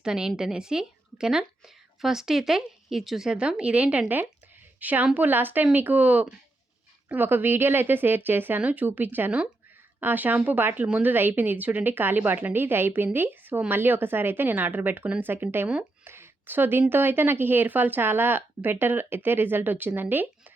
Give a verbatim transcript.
చూస్తాను ఏంటనేసి, ఓకేనా. ఫస్ట్ అయితే ఇది చూసేద్దాం. ఇదేంటంటే షాంపూ లాస్ట్ టైం మీకు ఒక వీడియోలో అయితే షేర్ చేశాను, చూపించాను. ఆ షాంపూ బాటిల్ ముందుది అయిపోయింది. ఇది చూడండి ఖాళీ బాటిల్ అండి, ఇది అయిపోయింది. సో మళ్ళీ ఒకసారి అయితే నేను ఆర్డర్ పెట్టుకున్నాను సెకండ్ టైము. సో దీంతో అయితే నాకు హెయిర్ ఫాల్ చాలా బెటర్ అయితే రిజల్ట్ వచ్చిందండి.